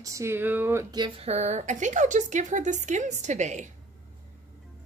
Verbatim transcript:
to give her, I think I'll just give her the skins today.